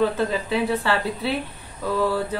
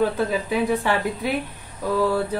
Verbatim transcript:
व्रत करते हैं जो सावित्री और जो